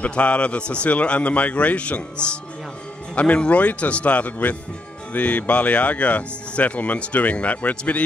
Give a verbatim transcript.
Batara, the Sicily, and the migrations. I mean, Reuter started with the Baleaga settlements doing that, where it's a bit